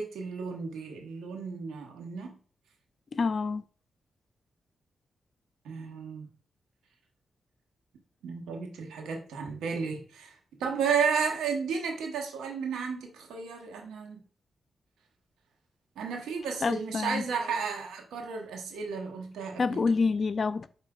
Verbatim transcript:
اللون دي اللون قلنا اه آه، غابت الحاجات عن بالي. طب آه، ادينا كده سؤال من عندك، خير. انا انا في بس مش طب عايزة أح- اكرر اسئلة قلتها طب قبل كده. قولي لي لو